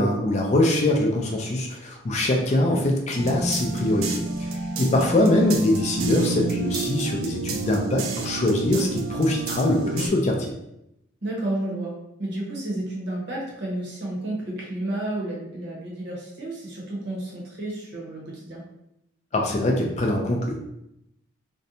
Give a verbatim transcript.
ou la recherche de consensus où chacun en fait classe ses priorités. Et parfois même, les décideurs s'appuient aussi sur des études d'impact pour choisir ce qui profitera le plus au quartier. D'accord, je vois. Mais du coup, ces études d'impact prennent aussi en compte le climat ou la, la biodiversité ou c'est surtout concentré sur le quotidien? Alors c'est vrai qu'elles prennent en compte le